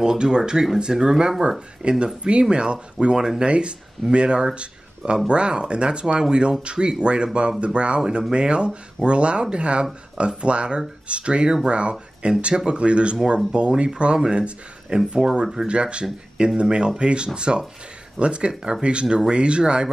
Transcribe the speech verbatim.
We'll do our treatments. And remember, in the female, we want a nice mid-arch uh, brow. And that's why we don't treat right above the brow. In a male, we're allowed to have a flatter, straighter brow. And typically, there's more bony prominence and forward projection in the male patient. So, let's get our patient to raise your eyebrow.